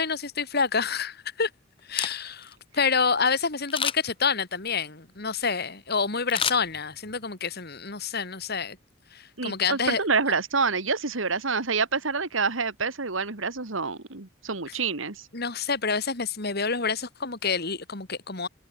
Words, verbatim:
bueno, sí estoy flaca. Pero a veces me siento muy cachetona también, no sé, o muy brazona, siento como que, se- no sé, no sé, como Y, que oh, antes pero tú de... no eres brazona, yo sí soy brazona, o sea, yo a pesar de que bajé de peso, igual mis brazos son, son muchines. No sé, pero a veces me, me veo los brazos como que, como que, como